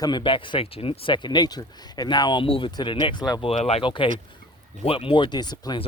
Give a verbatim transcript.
coming back second, second nature. And now I'm moving to the next level of like, okay, what more disciplines